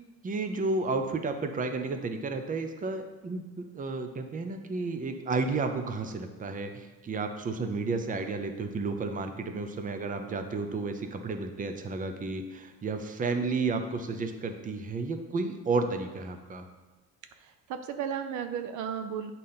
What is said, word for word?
ये जो आउटफिट आपका ट्राई करने का तरीका रहता है, इसका इंप अ, कहते हैं ना कि एक आइडिया आपको कहाँ से लगता है कि आप सोशल मीडिया से आइडिया लेते हो कि लोकल मार्केट में उस समय अगर आप जाते हो तो वैसे कपड़े मिलते हैं अच्छा लगा कि या फैमिली आपको सजेस्ट करती है या कोई और तरीका है आपका? सबसे पहला मैं अगर अ, बोलूँ